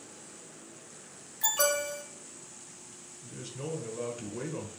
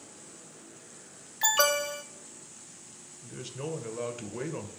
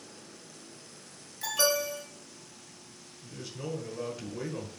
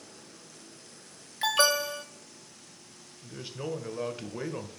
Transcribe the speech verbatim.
There's no one allowed to wait on